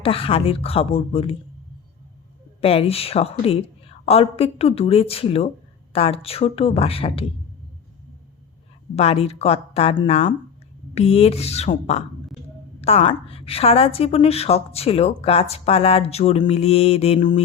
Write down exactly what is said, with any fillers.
একটা হালের খবর বলি। প্যারিস শহরের অল্প একটু দূরে ছিল তার ছোট বাসাটি। বাড়ির কর্তার নাম পিয়ের সোপা। তার সারা জীবনের শখ ছিল গাছপালার জোর মিলিয়ে রেণু